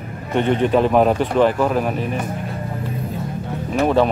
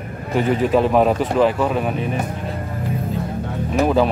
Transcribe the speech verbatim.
tujuh juta lima ratus dua ekor dengan ini. Ini udah